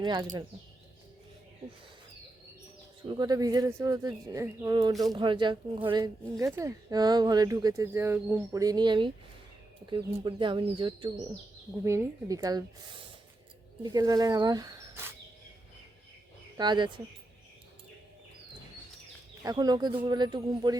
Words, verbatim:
তুমি আসবে না। চুলকোটা ভিজে রয়েছে বলে তো ঘরে যা ঘরে গেছে ঘরে ঢুকেছে যে ঘুম পড়িয়ে নিই আমি ওকে ঘুম পড়িয়ে দিয়ে আমি নিজেও একটু ঘুমিয়ে নিই। বিকাল বিকেলবেলায় আবার কাজ আছে। এখন ওকে দুপুরবেলা একটু ঘুম পড়ি